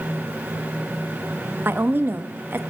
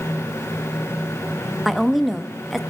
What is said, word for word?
I only know